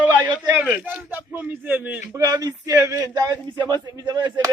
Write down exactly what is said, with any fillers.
Why you tell me? Promise me. Promise me.